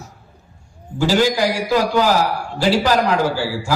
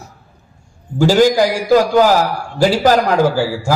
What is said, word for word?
ಬಿಡಬೇಕಾಗಿತ್ತು ಅಥವಾ ಗಡಿಪಾರು ಮಾಡಬೇಕಾಗಿತ್ತು.